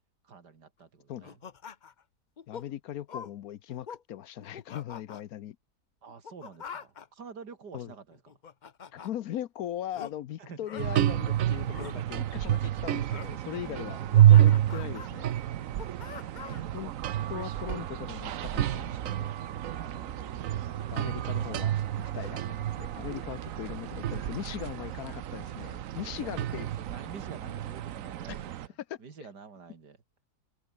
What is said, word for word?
カナダになったってことですね。アメリカ旅行ももう行きまくってましたね、カナダにいる間に。ああ、そうなんですか。カナダ旅行はしなかったですか？カナダ旅行は、あの、ビクトリアアイランドっていうところだけ一箇所だけ行ったんですけど、それ以外はどこも行ってないですね。人はトロントとかに行ったんですけど、アメリカの方は行きたいなと思って、アメリカは結構いろんな人行ったんですけど、ミシガンは行かなかったですね。ミシガンっていうと、ミシガンなんかミシガンなんもないんで。